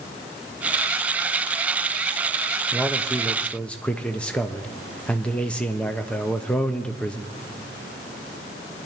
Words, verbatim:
One of Felix was quickly discovered, and De Lacy and Lagertha were thrown into prison.